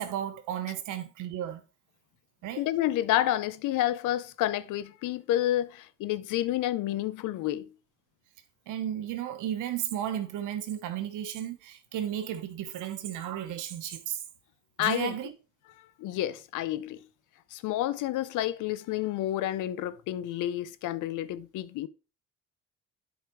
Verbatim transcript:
about honest and clear, right? Definitely, that honesty helps us connect with people in a genuine and meaningful way. And you know, even small improvements in communication can make a big difference in our relationships. Do I you agree. agree? Yes, I agree. Small changes like listening more and interrupting less can relate a big